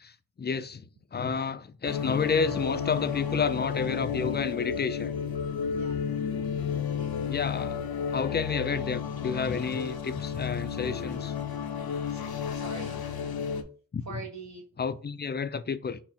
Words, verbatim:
Yes, uh, yes. Nowadays, most of the people are not aware of yoga and meditation. Yeah, how can we avoid them? Do you have any tips and suggestions? Sorry, for the How can we avoid the people?